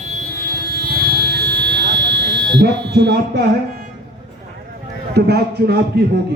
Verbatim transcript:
वक्त चुनाव का है तो बात चुनाव की होगी।